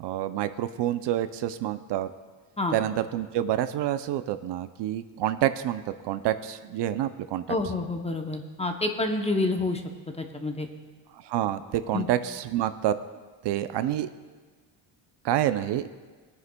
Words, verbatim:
अ, मायक्रोफोनचं access मागतात. हां. त्यानंतर तुमचे बऱ्याच वेळा असं होतात ना, की कॉन्टॅक्ट्स मागतात. कॉन्टॅक्ट्स जे आहे ना आपले हो, कॉन्टॅक्ट्स. हो, हो. बरोबर. हां, ते पण रिव्हील होऊ शकतं त्याच्यामध्ये. हां, ते हं. कॉन्टॅक्ट्स मागतात ते आणि काय आहे ना हे